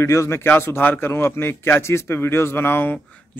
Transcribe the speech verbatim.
videos में क्या सुधार करूं, अपने क्या चीज़ पे वीडियोस बनाऊं,